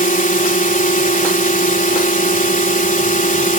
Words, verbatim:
(no speech)